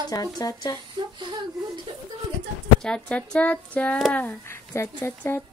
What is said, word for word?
Cha cha cha. Cha cha cha cha. Cha cha cha.